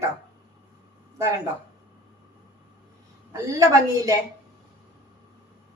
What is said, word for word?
കേട്ടോ. ഇതാ കണ്ടോ, നല്ല ഭംഗിയില്ലേ?